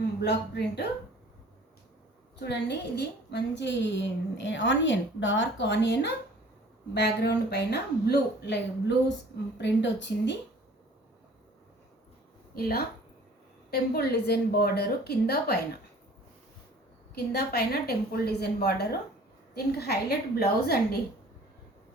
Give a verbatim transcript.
Black print చూడండి. ఇది మంచి ఆనియన్, డార్క్ ఆనియన్ బ్యాక్గ్రౌండ్ పైన బ్లూ లైక్ బ్లూ ప్రింట్ వచ్చింది. ఇలా టెంపుల్ డిజైన్ బార్డరు కింద పైన కింద పైన టెంపుల్ డిజైన్ బార్డరు. దీనికి హైలైట్ బ్లౌజ్ అండి.